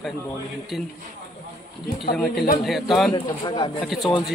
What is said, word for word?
kan bol hintin di ki jang ke lal he tan ki chol